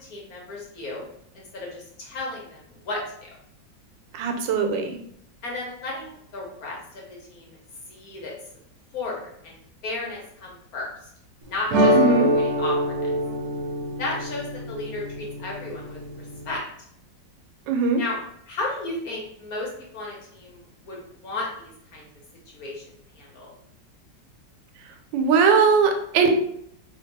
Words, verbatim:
team members' view instead of just telling them what to do. Absolutely. And then letting the rest of the team see that support and fairness come first, not just moving awkwardness. That shows that the leader treats everyone with respect. Mm-hmm. Now, how do you think most people on a team would want these kinds of situations handled? Well, it